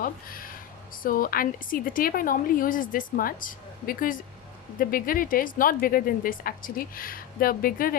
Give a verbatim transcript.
So, and see, the tape I normally use is this much, because the bigger it is, not bigger than this actually, the bigger